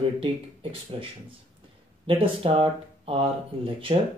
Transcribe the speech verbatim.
quadratic expressions. Let us start our lecture.